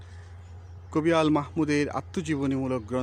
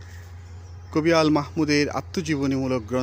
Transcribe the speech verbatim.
কবি আল মাহমুদের আত্মজীবনীমূলক গ্রন্থ